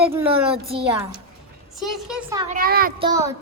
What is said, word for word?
Tecnologia. Si és que s'agrada tot.